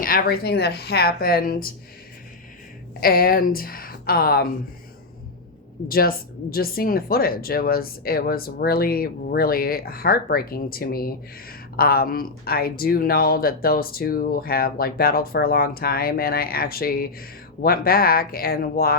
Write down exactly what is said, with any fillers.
everything that happened, and um, just just seeing the footage, it was it was really really heartbreaking to me. Um, I do know that those two have like battled for a long time, and I actually went back and watched